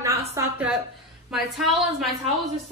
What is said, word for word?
not stocked up. My towels, my towels are